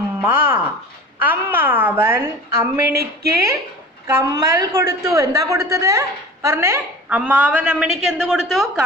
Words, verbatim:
അമ്മ. അമ്മാവൻ അമ്മിണിക്ക് കമ്മൽ കൊടുത്തു. എന്താ കൊടുത്തത്? പറഞ്ഞേ. അമ്മാവൻ അമ്മിണിക്ക് എന്ത് കൊടുത്തു?